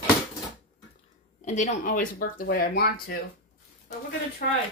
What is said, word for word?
And they don't always work the way I want to. But we're going to try.